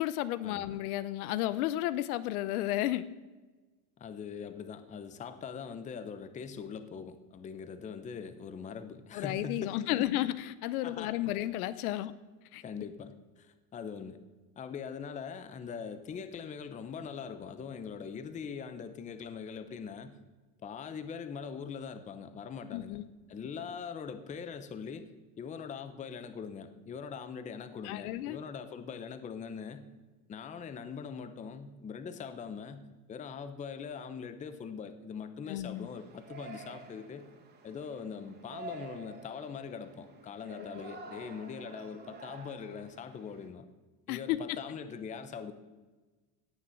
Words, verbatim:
சூட சாப்பிட ம ஆமா. முடியாதுங்களா? அது அவ்ளோ சூடா எப்படி சாப்பிடுறது அத? அது அப்படிதான். அது சாப்பிட்டா தான் வந்து அதோட டேஸ்ட் உள்ள போகும். அப்படிங்கிறது வந்து ஒரு மரபு. ஒரு ஐதீகம். அது ஒரு பாரம்பரியம், கலாச்சாரம். கண்டிப்பா. அது ஒண்ணு. அப்படி அதனால அந்த திங்கட்கிழமைகள் ரொம்ப நல்லாருக்கும். அதுவும் எங்களோட இறுதி ஆண்டு திங்கட்கிழமைகள் எப்படின்னா, பாதி பேருக்கு மேல ஊர்ல தான் இருப்பாங்க. வரமாட்டானுங்க. ம்ஹ்ம். எல்லாரோட பேர சொல்லி, இவனோட ஹால்ஃப் பாயில் எனக்கு குடுங்க. இவனோட ஆம்லெட் எனக்கு குடுங்க. அடடா! இவனோட ஃபுல் பாயில் எனக்கு குடுங்கன்னு, நானும் என் நண்பனும் மட்டும் பிரெட் சாப்பிடாம, வெறும் ஹால்ஃப் பாயிலு, ஆம்லெட், ஃபுல் பாயில் இது மட்டுமே ஆஹ. சாப்பிடுவோம். ஒரு பத்து, பதினஞ்சு சாப்பிட்டுக்கிட்டு, ஏதோ இந்த பாம்ப முழுங்குன தவள மாரி கெடப்போம். காலங்காத்தாலயே. "டேய் முடியலடா ஒரு பத்து ஹால்ஃப் பாயில் இருக்குடா சாப்பிட்டு போ" அப்படின்போம். இங்க ஒரு பத்து ஆம்லெட் இருக்கு யார் சாப்பிடு